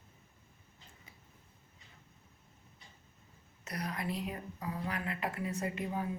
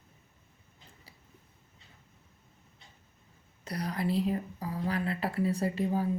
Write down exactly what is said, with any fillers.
तर आणि हे वाना टाकण्यासाठी वांग